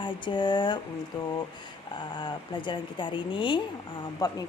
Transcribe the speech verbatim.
aja untuk uh, pelajaran kita hari ini. Uh, bab yang